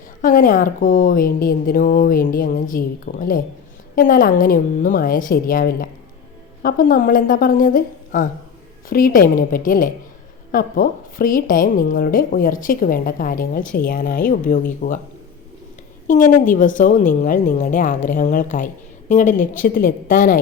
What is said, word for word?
അങ്ങനെ ആർക്കോ വേണ്ടി എന്തിനോ വേണ്ടി അങ്ങ് ജീവിക്കും അല്ലേ? എന്നാൽ അങ്ങനെയൊന്നും ആയാൽ ശരിയാവില്ല. അപ്പം നമ്മളെന്താ പറഞ്ഞത്? ആ ഫ്രീ ടൈമിനെ പറ്റി അല്ലേ? അപ്പോൾ ഫ്രീ ടൈം നിങ്ങളുടെ ഉയർച്ചയ്ക്ക് വേണ്ട കാര്യങ്ങൾ ചെയ്യാനായി ഉപയോഗിക്കുക. ഇങ്ങനെ ദിവസവും നിങ്ങൾ നിങ്ങളുടെ ആഗ്രഹങ്ങൾക്കായി, നിങ്ങളുടെ ലക്ഷ്യത്തിലെത്താനായി